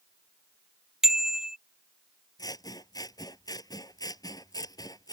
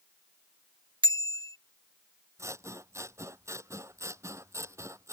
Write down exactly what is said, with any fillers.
(no speech)